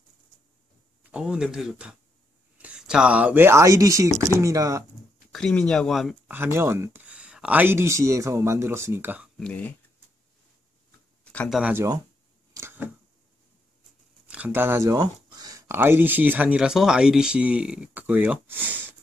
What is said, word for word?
어우, 냄새 좋다. 자, 왜 아이리시 크림이라, 크림이냐고 함, 하면, 아이리시에서 만들었으니까, 네. 간단하죠? 간단하죠? 아이리시 산이라서 아이리시 그거예요.